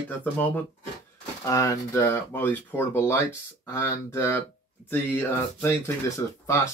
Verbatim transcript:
at the moment, and uh, one of these portable lights, and uh, the uh, main thing, this is fast